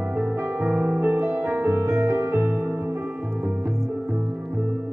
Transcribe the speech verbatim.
(no speech)